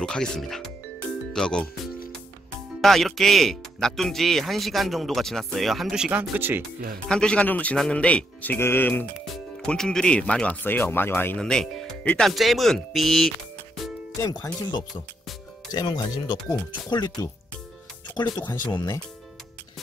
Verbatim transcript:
하겠습니다. 고고. 자, 이렇게 놔둔 지 한 시간 정도가 지났어요. 한두 시간? 그치? 예. 한두 시간 정도 지났는데 지금 곤충들이 많이 왔어요. 많이 와 있는데 일단 잼은 삐. 잼 관심도 없어. 잼은 관심도 없고 초콜릿도 초콜릿도 관심 없네.